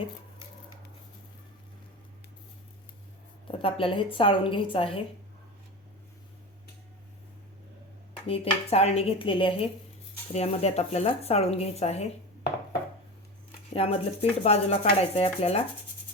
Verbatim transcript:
तर आपल्याला हे चाळून घ्यायचं आहे. मी इथे एक चाळणी घेतलेली आहे, तर यामध्ये आता आपल्याला चाळून घ्यायचं आहे. यामधलं पीठ बाजूला काढायचं आहे आपल्याला.